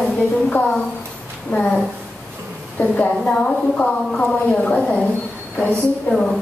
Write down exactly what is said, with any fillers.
cho chúng con, mà tình cảm đó chúng con không bao giờ có thể kể xiết được.